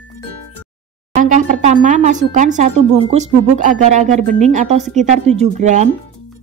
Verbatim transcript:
Langkah pertama, masukkan satu bungkus bubuk agar-agar bening atau sekitar tujuh gram.